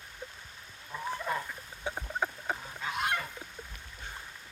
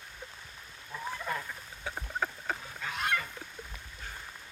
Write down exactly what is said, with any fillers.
(no speech)